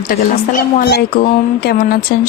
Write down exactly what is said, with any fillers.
আসসালামু আলাইকুম, কেমন আছেন